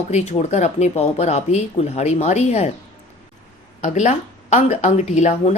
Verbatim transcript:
नौकरी छोड़कर अपने पाँव पर आप ही कुल्हाड़ी मारी है। अगला, अंग अंग ढीला होना